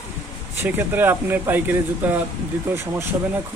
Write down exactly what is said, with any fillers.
সেক্ষেত্রে আপনি পাইকারি জুতা দিতেও সমস্যা হবে না।